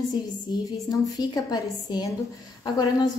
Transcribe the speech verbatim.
invisíveis, não fica aparecendo. Agora nós